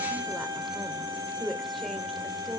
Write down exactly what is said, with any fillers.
people at the home who exchanged a still